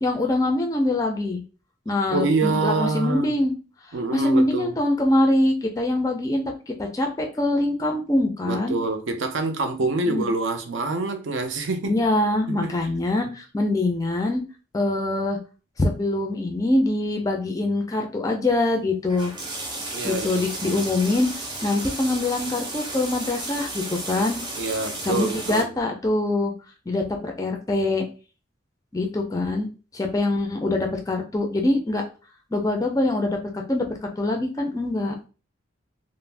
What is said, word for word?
yang udah ngambil, ngambil lagi. Nah, Oh lah iya, masih mending. Masih mm-mm, mending yang betul. tahun kemari kita yang bagiin tapi kita capek keliling kampung kan. Betul, kita kan kampungnya juga Hmm. luas banget nggak sih? Ya, makanya mendingan eh sebelum ini dibagiin kartu aja gitu. Iya, Gitu di, diumumin nanti pengambilan kartu ke madrasah gitu kan. iya betul Sambil betul. didata tuh, didata per R T gitu kan. Siapa yang udah dapat kartu. Jadi nggak double-double yang udah dapat kartu dapat kartu lagi kan enggak.